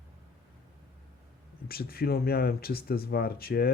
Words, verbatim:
Przed chwilą miałem czyste zwarcie.